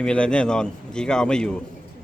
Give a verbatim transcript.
ไม่มีอะไรแน่นอนบางทีก็เอาไม่อยู่